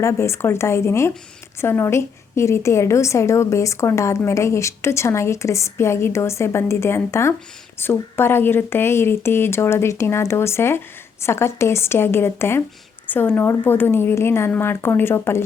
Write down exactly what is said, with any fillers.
ಬೇಯಿಸ್ಕೊಳ್ತಾ ಇದ್ದೀನಿ. ಸೊ ನೋಡಿ ಈ ರೀತಿ ಎರಡೂ ಸೈಡು ಬೇಯಿಸ್ಕೊಂಡಾದ್ಮೇಲೆ ಎಷ್ಟು ಚೆನ್ನಾಗಿ ಕ್ರಿಸ್ಪಿಯಾಗಿ ದೋಸೆ ಬಂದಿದೆ ಅಂತ. ಸೂಪರಾಗಿರುತ್ತೆ ಈ ರೀತಿ ಜೋಳದ ಹಿಟ್ಟಿನ ದೋಸೆ, ಸಖತ್ ಟೇಸ್ಟಿಯಾಗಿರುತ್ತೆ. ಸೊ ನೋಡ್ಬೋದು ನೀವಿಲ್ಲಿ ನಾನು ಮಾಡ್ಕೊಂಡಿರೋ ಪಲ್ಯ